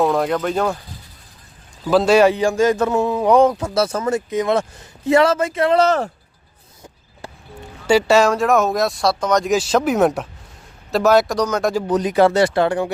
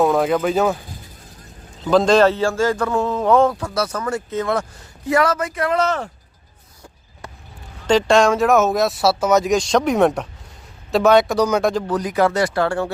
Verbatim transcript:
ਆਉਣਾ ਗਿਆ ਬਈ ਜਮਾ ਬੰਦੇ ਆਈ ਜਾਂਦੇ ਇੱਧਰ ਨੂੰ ਉਹ ਫਿਰਦਾ ਸਾਹਮਣੇ ਕੇਵਲ ਕੀ ਵਾਲਾ ਬਈ ਕੇਵਲ ਤੇ ਟਾਈਮ ਜਿਹੜਾ ਹੋ ਗਿਆ ਸੱਤ ਵੱਜ ਕੇ ਛੱਬੀ ਮਿੰਟ ਤੇ ਬਾ ਇੱਕ ਦੋ ਮਿੰਟਾਂ 'ਚ ਬੋਲੀ ਕਰਦੇ ਆ ਸਟਾਰਟ ਕਿਉਂਕਿ